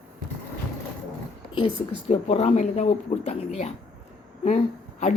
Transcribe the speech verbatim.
இயேசு கிறிஸ்துவ பொறாமையில் தான் ஒப்பு கொடுத்தாங்க இல்லையா? அடி